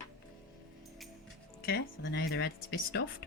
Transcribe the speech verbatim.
Okay, so they know they're ready to be stuffed.